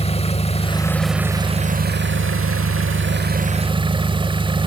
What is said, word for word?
(no speech)